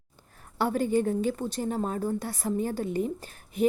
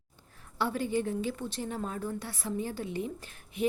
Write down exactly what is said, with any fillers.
ಅವರಿಗೆ ಗಂಗೆ ಪೂಜೆಯನ್ನು ಮಾಡುವಂತಹ ಸಮಯದಲ್ಲಿ